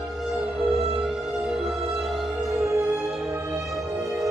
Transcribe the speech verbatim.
(no speech)